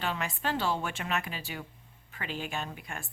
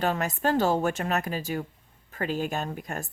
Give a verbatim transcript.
on my spindle, which I'm not going to do pretty again because